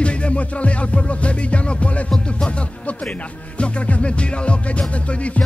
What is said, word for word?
Y demuéstrale al pueblo sevillano cuáles son tus falsas doctrinas. No creas que es mentira lo que yo te estoy diciendo.